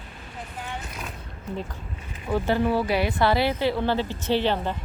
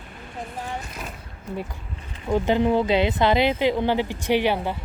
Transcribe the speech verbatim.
देखो उधर ਨੂੰ ਉਹ ਗਏ ਸਾਰੇ ਤੇ ਉਹਨਾਂ ਦੇ ਪਿੱਛੇ ਹੀ ਜਾਂਦਾ।